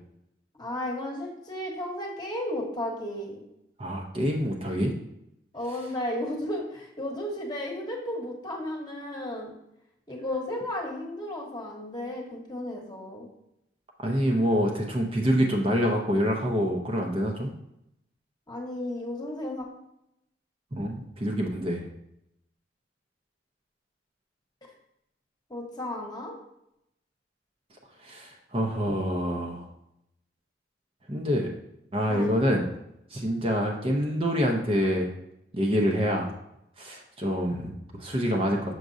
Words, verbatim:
아, 이건 쉽지. 평생 게임 못하기. 아, 게임 못하기? 어, 근데 요즘, 요즘 시대에 휴대폰 못하면은 이거 생활이 힘들어서 안 돼, 불편해서. 아니, 뭐, 대충 비둘기 좀 날려갖고 연락하고 그러면 안 되나, 좀? 아니, 요즘 세상, 어? 비둘기 뭔데? 그렇지 않아? 어허. 근데, 아, 이거는 진짜 겜돌이한테 얘기를 해야 좀 수지가 맞을 것 같아.